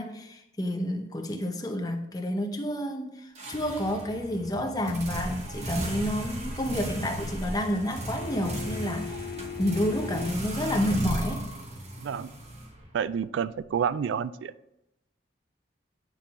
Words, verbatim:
thì của chị thực sự là cái đấy nó chưa chưa có cái gì rõ ràng, và chị cảm thấy nó công việc hiện tại của chị nó đang lớn áp quá nhiều, nên là đôi lúc cảm thấy nó rất là mệt mỏi ấy. Vâng. Vậy thì cần phải cố gắng nhiều hơn chị ạ.